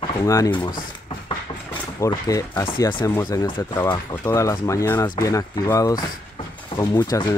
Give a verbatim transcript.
con ánimos, porque así hacemos en este trabajo. Todas las mañanas bien activados, con muchas energías.